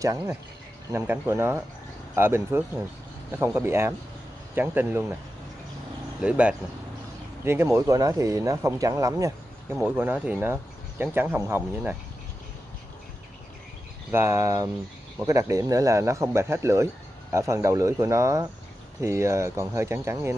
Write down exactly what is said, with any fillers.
trắng này, năm cánh của nó ở Bình Phước này, nó không có bị ám, trắng tinh luôn nè, lưỡi bệt nè. Riêng cái mũi của nó thì nó không trắng lắm nha, cái mũi của nó thì nó trắng trắng hồng hồng như thế này. Và một cái đặc điểm nữa là nó không bệt hết lưỡi, ở phần đầu lưỡi của nó thì còn hơi trắng trắng như thế này.